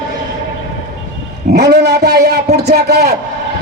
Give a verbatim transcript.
म्हणून आता या पुढच्या काळात